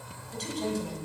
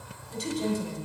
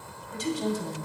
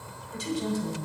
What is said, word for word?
Two gentlemen.